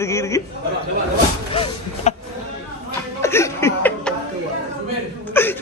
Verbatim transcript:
Gini-gini.